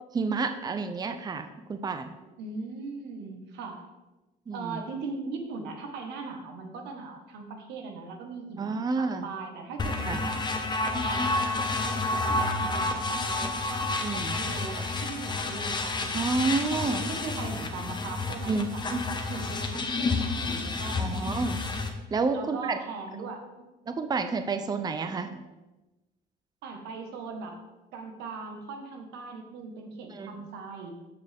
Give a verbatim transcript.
หิมะอะไรอย่างเงี้ยค่ะคุณป่านอืมเอ่อจริงๆญี่ปุ่นอะถ้าไปหน้าหนาวมันก็จะหนาวทั้งประเทศอะนะแล้วก็มีหิอ่มะปะปาายแต่ถ้าเกิดว่าค่ะเอ่อไปทางภาคเหนือค่ะก็จะต้องไปอืมทะเลแบบที่มีทะเลอ๋อเอ่อไม่เคยไปเหมือนกันนะคะเป็นอืเป็นแบบมหนึ่งในที่ที่อยากไปใช่อ๋อแล้วแล้วก็คุณป่านแพงด้วย แล้วคุณป่านเคยไปโซนไหนอะคะป่านไปโซนแบบกลางๆค่อนทางใต้นิดนึงเป็นเขตคันไซ